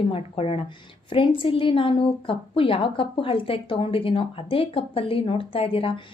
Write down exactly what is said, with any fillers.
ಮಾಡ್ಕೊಳ್ಳೋಣ ಫ್ರೆಂಡ್ಸ್. ಇಲ್ಲಿ ನಾನು ಕಪ್ಪು ಯಾವ ಕಪ್ಪು ಅಳತೆಗೆ ತೊಗೊಂಡಿದ್ದೀನೋ ಅದೇ ಕಪ್ಪಲ್ಲಿ ನೋಡ್ತಾ ಇದ್ದೀರಾ